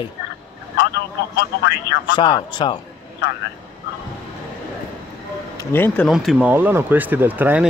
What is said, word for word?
A dopo, buon pomeriggio. Ciao, ciao. Salve. Niente, non ti mollano questi del treno.